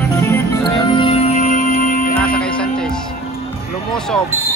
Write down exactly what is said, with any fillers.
So, yun. Nasa kay Sanchez. Lumusob.